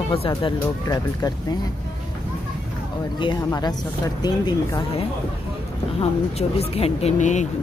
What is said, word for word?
बहुत ज़्यादा लोग ट्रैवल करते हैं और ये हमारा सफ़र तीन दिन का है। हम चौबीस घंटे में